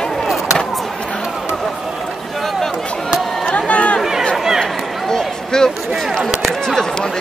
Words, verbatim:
어, 그 혹시 좀 진짜 죄송한데